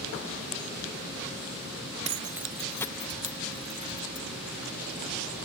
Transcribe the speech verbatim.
(no speech)